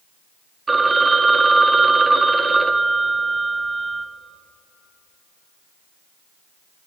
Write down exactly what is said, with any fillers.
(no speech)